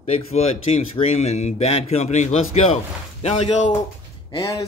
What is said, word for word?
Bigfoot, Team Scream, and Bad Company. Let's go. Down they go. And